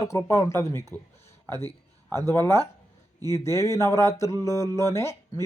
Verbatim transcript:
కృప ఉంటుంది మీకు. అది అందువల్ల ఈ దేవీ నవరాత్రుల్లోనే